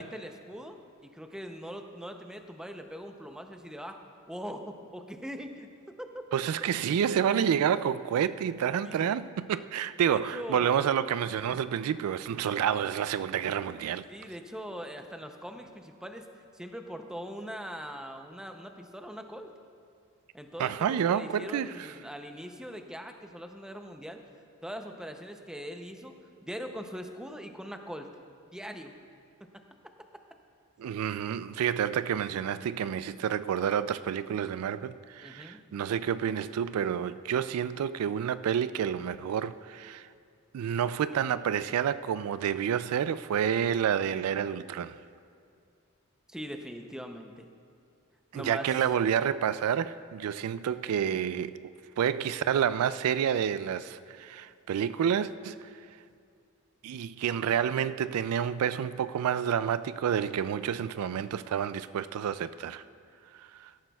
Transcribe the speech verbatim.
el escudo y creo que no, no le terminé de tumbar y le pego un plomazo y así de, ah, oh, ok. Pues es que sí, ese vale llegaba con cohete y tran, tran. Digo, hecho, volvemos a lo que mencionamos al principio, es un soldado, es la Segunda Guerra Mundial. Sí, de hecho, hasta en los cómics principales siempre portó una, una, una pistola, una Colt. Entonces, ajá, yo, cohete. Al inicio de que, ah, que solo la Segunda Guerra Mundial, todas las operaciones que él hizo, diario con su escudo y con una Colt, diario. Uh-huh. Fíjate, hasta que mencionaste y que me hiciste recordar a otras películas de Marvel. No sé qué opinas tú, pero yo siento que una peli que a lo mejor no fue tan apreciada como debió ser fue la de la Era de Ultron. Sí, definitivamente. No ya más... que la volví a repasar, yo siento que fue quizá la más seria de las películas y que realmente tenía un peso un poco más dramático del que muchos en su momento estaban dispuestos a aceptar.